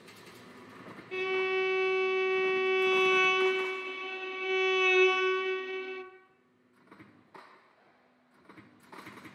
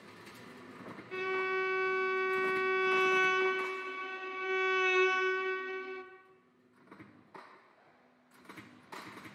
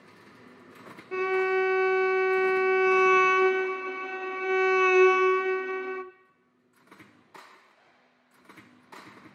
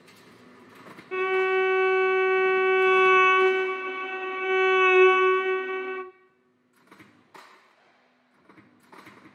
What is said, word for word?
(no speech)